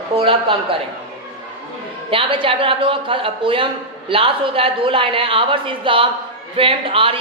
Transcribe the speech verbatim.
और आप काम करें। यहाँ पे चैप्टर आप लोगों का पोयम लास्ट होता है, दो लाइन है। Hours is the framed are